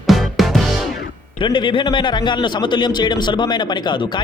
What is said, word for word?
రెండు విభిన్నమైన రంగాలను సమతుల్యం చేయడం సులభమైన పని కాదు.